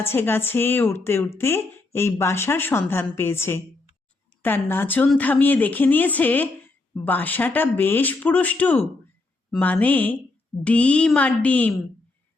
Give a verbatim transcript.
গাছে গাছে উঠতে উঠতে এই বাসার সন্ধান পেয়েছে। তার নাচন থামিয়ে দেখে নিয়েছে বাসাটা বেশ পুরুষ্টু, মানে ডিম আর ডিম।